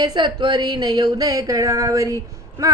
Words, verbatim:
सत्वरी न येऊ दे कळावरी.